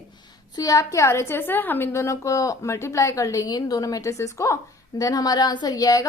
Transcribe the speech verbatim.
सो so, ये आपके R H S है, हम इन दोनों को मल्टीप्लाई कर लेंगे, इन दोनों मैट्रिसेस को, देन हमारा आंसर ये आएगा